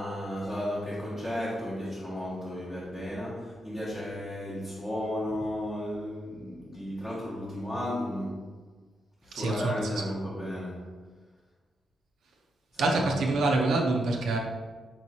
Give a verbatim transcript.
So che il concerto, mi piacciono molto i Verdena, mi piace il suono di, tra l'altro l'ultimo album, sì, la ragazza non va bene. Tra l'altro è particolare quell'album perché